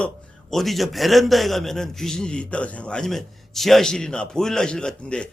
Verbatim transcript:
어디 저 베란다에 가면은 귀신들이 있다고 생각, 아니면 지하실이나 보일러실 같은데